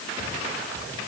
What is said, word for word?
(no speech)